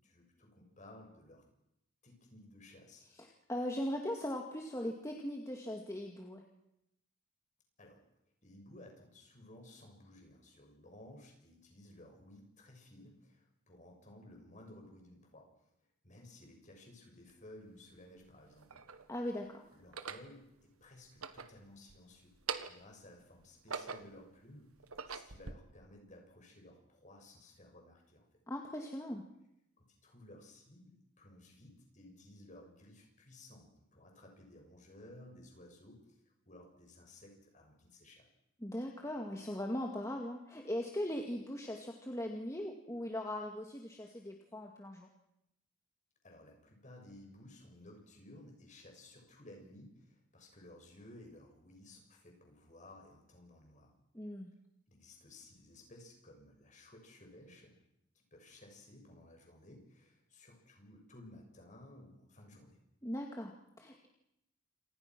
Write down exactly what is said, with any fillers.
Tu veux plutôt qu'on parle de leurs techniques de chasse? Euh, j'aimerais bien savoir plus sur les techniques de chasse des hiboux, ouais. Alors, les hiboux attendent souvent sans bouger hein, sur une branche et utilisent leur ouïe très fine pour entendre le moindre bruit d'une proie, même si elle est cachée sous des feuilles ou sous la neige par exemple. Ah oui, d'accord. Leur œil est presque totalement silencieux grâce à la forme spéciale de leurs plumes, ce qui va leur permettre d'approcher leur proie sans se faire remarquer en fait. Impressionnant. Quand ils trouvent leur cible, ils plongent vite et utilisent leurs griffes puissantes pour attraper des rongeurs, des oiseaux ou alors des insectes avant qu'ils ne s'échappent. D'accord, ils sont vraiment imparables, hein. Et est-ce que les hiboux chassent surtout la nuit ou il leur arrive aussi de chasser des proies en plein jour? Alors la plupart des hiboux sont nocturnes et chassent surtout la nuit parce que leurs yeux et leurs ouïes sont faits pour voir et entendre dans le noir. Hmm. Il existe aussi des espèces comme la chouette chevêche qui peuvent chasser pendant la journée, surtout tôt le matin ou en fin de journée. D'accord.